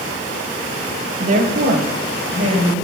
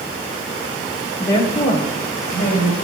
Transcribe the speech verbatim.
Therefore, they